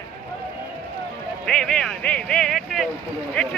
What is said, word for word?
Ve ve ve ve